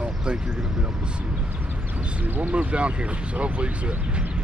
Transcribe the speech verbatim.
I don't think you're going to be able to see it. Let's see. We'll move down here, so hopefully you see it.